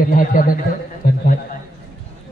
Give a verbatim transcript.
Perhatian bentuk,